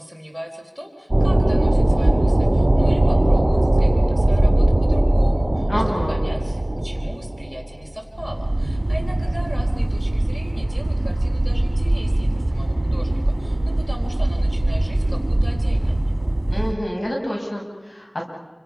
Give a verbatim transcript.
сомневается в том, как доносит свои мысли, ну или попробует взглянуть на свою работу по-другому, ага. чтобы понять, почему восприятие не совпало. А иногда разные точки зрения делают картину даже интереснее для самого художника, ну потому что она начинает жить как будто отдельно. Угу, это точно. А